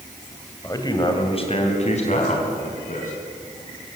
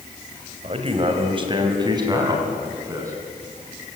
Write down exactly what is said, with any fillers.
I do not understand Keith's now.